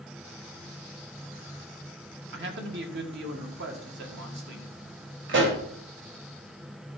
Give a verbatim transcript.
I happen to be a good deal in request, he said modestly.